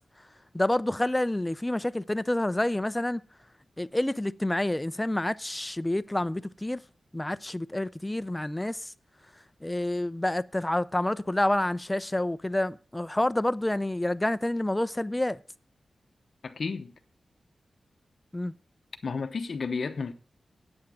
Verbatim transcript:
ده برضو خلى ان في مشاكل تانية تظهر، زي مثلا قلة الاجتماعية. الإنسان ما عادش بيطلع من بيته كتير، ما عادش بيتقابل كتير مع الناس. إيه، بقت تفع- تعاملاته كلها عبارة عن شاشة وكده. الحوار ده برضو يعني يرجعنا تاني لموضوع السلبيات. اكيد. مم. ما هو ما فيش ايجابيات من